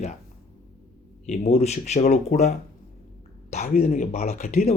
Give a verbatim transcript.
ಈ ಮೂರು ಶಿಕ್ಷೆಗಳು ಕೂಡ ದಾವೀದನಿಗೆ ಬಹಳ ಕಠಿಣ